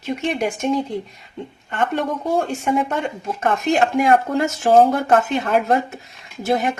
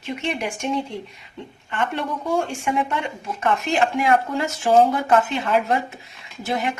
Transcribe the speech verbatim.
क्योंकि ये डेस्टिनी थी। आप लोगों को इस समय पर काफी अपने आप को ना स्ट्रॉन्ग और काफी हार्ड वर्क जो है